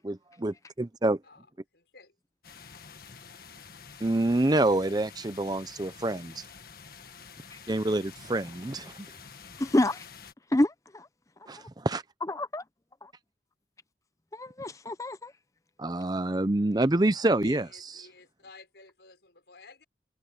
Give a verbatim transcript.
with with contempt. No, it actually belongs to a friend. Gang-related friend. um, I believe so, yes.